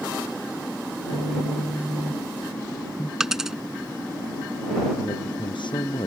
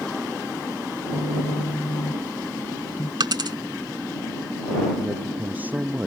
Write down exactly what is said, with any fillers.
I love him so much.